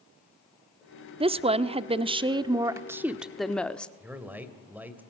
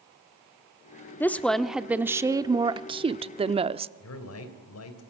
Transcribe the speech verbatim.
This one had been a shade more acute than most. Your light lights